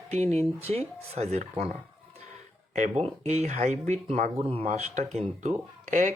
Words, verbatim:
তিন ইঞ্চি সাইজের পোনা এবং এই হাইব্রিড মাগুর মাছটা কিন্তু এক